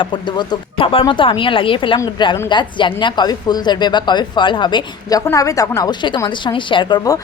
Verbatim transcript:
Support দেবো। তো সবার মতো আমিও লাগিয়ে ফেলাম ড্রাগন গাছ, জানি না কবে ফুল ধরবে বা কবে ফল হবে, যখন হবে তখন অবশ্যই তোমাদের সঙ্গে শেয়ার করব।